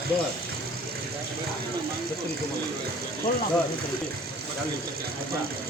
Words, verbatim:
બસ સચિન કુમાર ચાલીસ